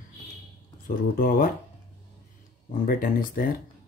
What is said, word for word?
So root over one by ten is there.